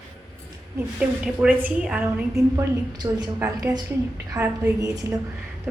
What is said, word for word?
লিফটে উঠে পড়েছি আর অনেক দিন পর লিফট চলছে। কালকে আসলে লিফট খারাপ হয়ে গিয়েছিল, তো